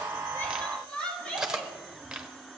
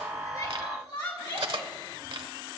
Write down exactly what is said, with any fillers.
(no speech)